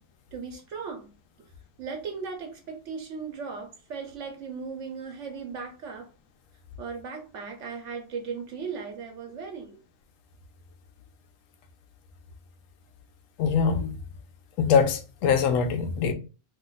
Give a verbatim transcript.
to be strong. Letting that expectation drop felt like removing a heavy backup or backpack I had didn't realize I was wearing. Yeah, that's resonating deep.